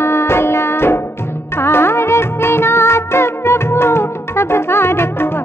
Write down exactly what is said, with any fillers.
पारसनाथ प्रभु सबका रखवाला।